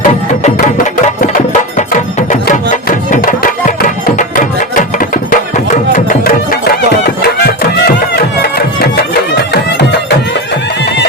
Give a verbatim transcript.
(no speech)